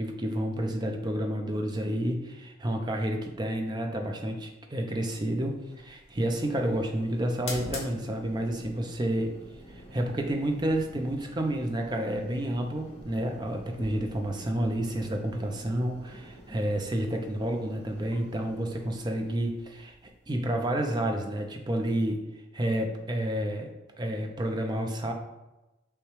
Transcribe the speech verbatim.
que vão precisar de programadores aí. É uma carreira que tem, né, tá bastante é, crescido. E assim, cara, eu gosto muito dessa área aí também, sabe? Mas assim, você... É porque tem muitas, tem muitos caminhos, né, cara? É bem amplo, né? A tecnologia de informação ali, ciência da computação, é, seja tecnólogo, né, também. Então, você consegue ir para várias áreas, né? Tipo ali, é, é, é, programar o S A P,